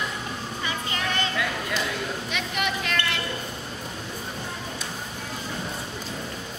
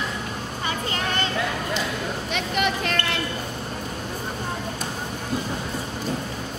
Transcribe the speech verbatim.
Let's go, Taryn.